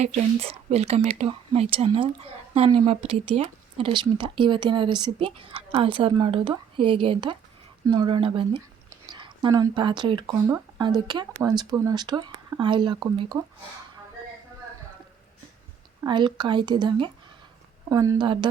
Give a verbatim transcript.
Hi friends, welcome back to my channel. ನಾನು ನಿಮ್ಮ ಪ್ರೀತಿಯ ರಶ್ಮಿತಾ. ಇವತ್ತಿನ ರೆಸಿಪಿ ಹಾಲು ಸಾರು ಮಾಡೋದು ಹೇಗೆ ಅಂತ ನೋಡೋಣ ಬನ್ನಿ. ನಾನೊಂದು ಪಾತ್ರೆ ಇಟ್ಕೊಂಡು ಅದಕ್ಕೆ ಒಂದು ಸ್ಪೂನಷ್ಟು ಆಯಿಲ್ ಹಾಕ್ಕೊಬೇಕು. ಆಯಿಲ್ ಕಾಯ್ತಿದ್ದಂಗೆ ಒಂದು ಅರ್ಧ